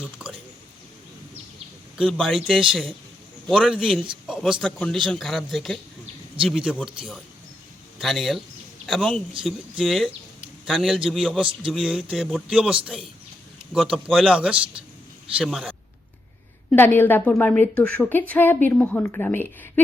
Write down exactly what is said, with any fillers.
করে, কিন্তু বাড়িতে এসে পরের দিন অবস্থা কন্ডিশন খারাপ দেখে জিবিতে ভর্তি হয় থানিয়েল, এবং যে থানিয়েল জিবি অবস্থা জিবিতে ভর্তি অবস্থায় গত পয়লা আগস্ট সে মারা। দানিয়েল দাপরমার মৃত্যুর শোকের ছায়া বীরমোহন গ্রামে।